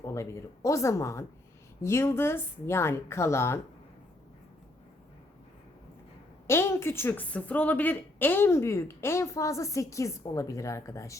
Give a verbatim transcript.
olabilir. O zaman yıldız yani kalan en küçük sıfır olabilir. En büyük en fazla sekiz olabilir arkadaşlar.